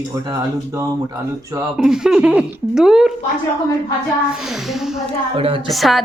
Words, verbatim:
ওটা আলুর দম, ওটা আলুর চপ, দূর পাঁচ রকমের ভাজা, বেগুন ভাজা, ওটা হচ্ছে